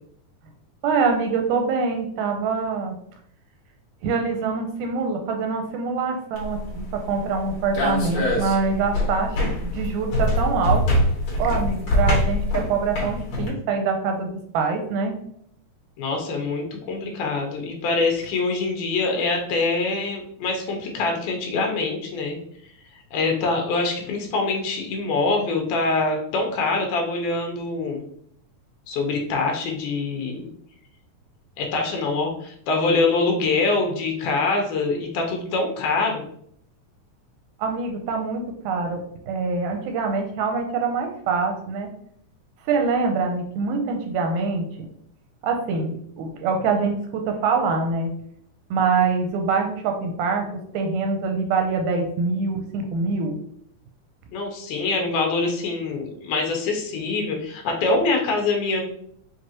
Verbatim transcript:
Ué, amiga, eu tô bem. Tava realizando um simula, fazendo uma simulação aqui para comprar um Calma, apartamento, esquece. mas as taxas de juros tá tão altas. Ó, amigo, pra gente que é pobre é tão difícil sair da casa dos pais, né? Nossa, é muito complicado. E parece que hoje em dia é até mais complicado que antigamente, né? É, tá, eu acho que principalmente imóvel tá tão caro. Eu tava olhando sobre taxa de. É taxa não, ó. Tava olhando o aluguel de casa e tá tudo tão caro. Amigo, tá muito caro. É, antigamente realmente era mais fácil, né? Você lembra, amigo, que muito antigamente, assim, o, é o que a gente escuta falar, né? Mas o bairro Shopping Park, os terrenos ali valia dez mil, cinco mil. Não, sim, era um valor assim mais acessível. Até o Minha Casa Minha